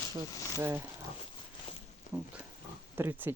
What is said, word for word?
Що це тут тридцять